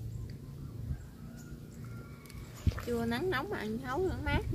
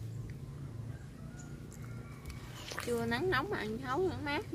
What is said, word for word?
Chưa nắng nóng mà ăn hấu vẫn mát.